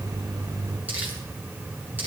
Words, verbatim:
(no speech)